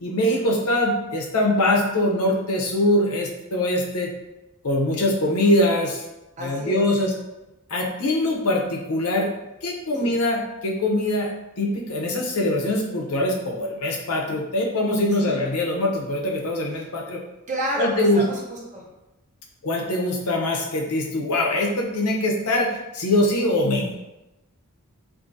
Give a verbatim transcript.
Y México está es tan vasto, norte, sur, este, oeste, con muchas comidas Así es. grandiosas. A ti en lo particular, ¿qué comida qué comida típica en esas celebraciones culturales como el mes patrio? De ahí podemos irnos al Día de los Muertos, pero ahorita que estamos en el mes patrio, ¿cuál Claro, te gus estamos justo. cuál te gusta más que dices tú: "Guau, esto tiene que estar sí o sí, o me"?